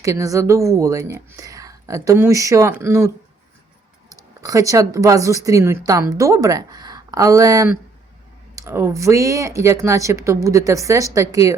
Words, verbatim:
незадоволені. Тому що, ну, хоча вас зустрінуть там добре, але ви, як начебто, будете все ж таки